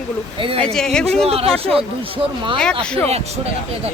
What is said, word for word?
এই যে এগুলো কিন্তু কটন দুইশোর মাল আপনি একশো টাকা পেয়ে যাচ্ছেন।